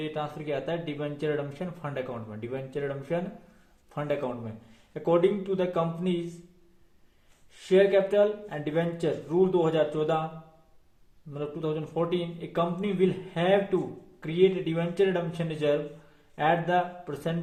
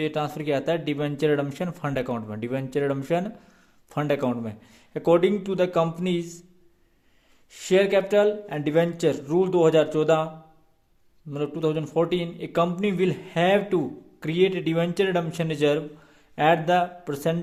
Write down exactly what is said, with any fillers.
ये ट्रांसफर किया जाता है डिवेंचर रिडम्पशन फंड अकाउंट में, डिवेंचर रिडम्पशन फंड अकाउंट में। According to the companies share capital and debenture rule दो हज़ार चौदह मतलब two thousand fourteen, A company will have to create a debenture redemption reserve at the percent